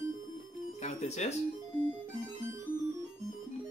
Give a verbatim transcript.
See what this is?